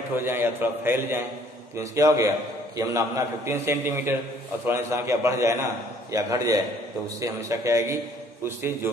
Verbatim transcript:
हो जाए या थोड़ा फैल जाए तो मीन्स क्या हो गया कि हम नापना फिफ्टीन सेंटीमीटर और थोड़ा निशान क्या बढ़ जाए ना या घट जाए तो उससे हमेशा क्या आएगी, उससे जो